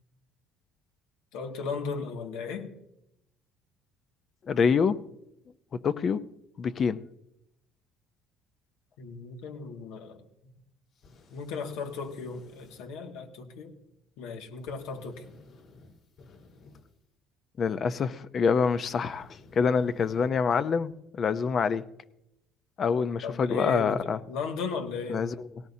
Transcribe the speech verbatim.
انت قلت لندن ولا ايه؟ ريو وطوكيو وبكين. ممكن ممكن اختار طوكيو. ثانية، لا طوكيو. ماشي، ممكن اختار طوكيو. للأسف إجابة مش صح، كده أنا اللي كسبان يا معلم، العزومة عليك. أول ما طب أشوفك ليه؟ بقى. لندن ولا ايه؟ العزومة